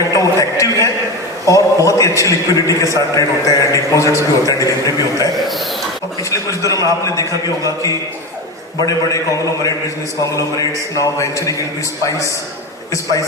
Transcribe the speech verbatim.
बहुत एक्टिव है और बहुत ही अच्छी लिक्विडिटी के साथ ट्रेड होते हैं, डिपॉजिट्स भी होते हैं, डिलीवरी भी होता है। और पिछले कुछ दिनों में आपने देखा भी होगा कि बड़े बड़े conglomerate business conglomerates now venturing into spice spice